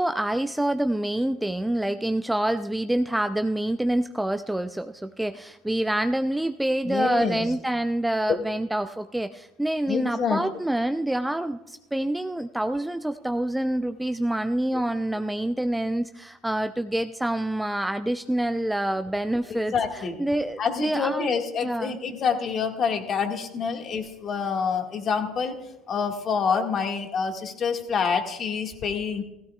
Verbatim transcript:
So I saw the main thing like in Charles, we didn't have the maintenance cost also. So, okay, we randomly pay the Yes, rent and uh, went off. Okay, then in exactly. apartment they are spending thousands of thousand rupees money on uh, maintenance uh, to get some uh, additional uh, benefits. Exactly. They As you they told, are yes, ex- yeah. exactly. You're correct. Additional, if uh, example uh, for my uh, sister's flat, she is paying.